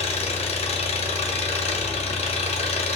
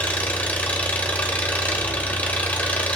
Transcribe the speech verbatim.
(no speech)